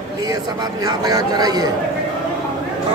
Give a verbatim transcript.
ये सब आप हाथ लगा चढ़ाइए।